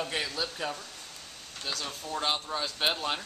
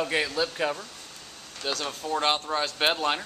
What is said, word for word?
Tailgate lip cover. Does have a Ford authorized bed liner.